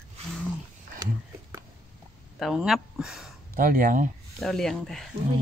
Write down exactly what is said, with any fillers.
เต่างับเต่าเหลียงเต่าเหลียงแต่